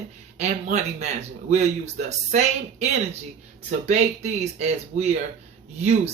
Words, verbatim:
and money management. We'll use the same energy to bake these as we're using.